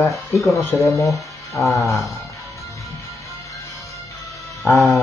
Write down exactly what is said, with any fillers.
y conoceremos a, a